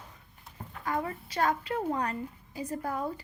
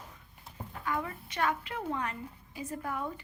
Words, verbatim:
Our chapter one is about